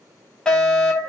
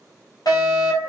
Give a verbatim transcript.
(no speech)